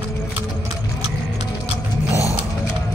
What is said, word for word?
(no speech)